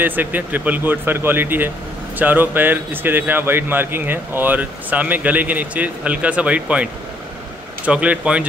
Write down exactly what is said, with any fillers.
देख सकते हैं ट्रिपल कोट फर क्वालिटी है। चारों पैर इसके देख रहे हैं आप वाइट मार्किंग है और सामने गले के नीचे हल्का सा वाइट पॉइंट चॉकलेट पॉइंट